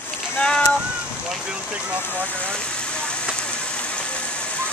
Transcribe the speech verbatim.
No. You want to be able to take them off and walk around?